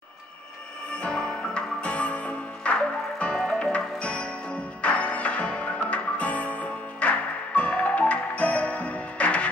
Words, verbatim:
(no speech)